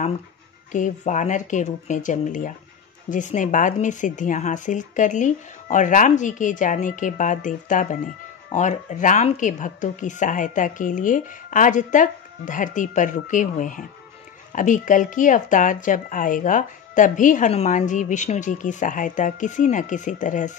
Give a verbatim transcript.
नाम के वानर के रूप में जन्म लिया, जिसने बाद में सिद्धियां हासिल कर ली और राम जी के जाने के बाद देवता बने और राम के भक्तों की सहायता के लिए आज तक धरती पर रुके हुए हैं। अभी कल्कि अवतार जब आएगा तब भी हनुमान जी विष्णु जी की सहायता किसी न किसी तरह